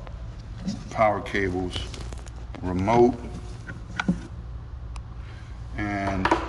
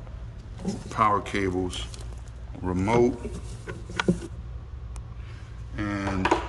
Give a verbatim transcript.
power cables, remote, and